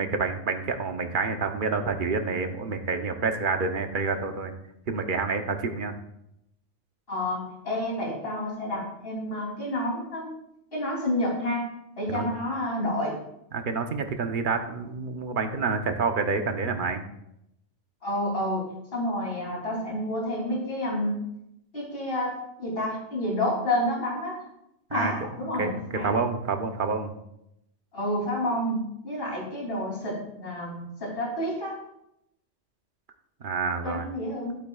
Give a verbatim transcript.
mấy cái bánh bánh kẹo bánh trái này tao không biết đâu, tao chỉ biết này mỗi mấy cái nhiều Fresh Garden hay cây gato thôi, chứ mấy cái hàng này tao chịu nhá. Ờ, ê, vậy tao sẽ đặt thêm ờ, cái nón á, cái nón sinh nhật ha, để Cái cho nón nó ờ, đội. à, cái nón sinh nhật thì cần gì đã, mua bánh tức là trả cho cái đấy, cần đấy là mày. Ừ, ừ, xong rồi à, tao sẽ mua thêm mấy cái um, cái cái ờ, gì ta, cái gì đốt lên nó bắn á, À cái pháo đúng cái rồi, cái pháo pháo. bông pháo bông pháo bông. Ừ, pháo bông với lại cái đồ xịt à, xịt ra tuyết á, À cho rồi. nó dễ thương.